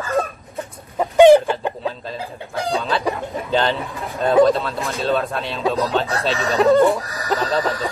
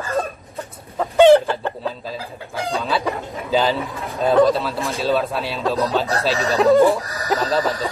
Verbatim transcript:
berkat dukungan kalian saya tetap semangat. Dan uh, buat teman-teman di luar sana yang belum membantu saya juga monggo, bangga bantu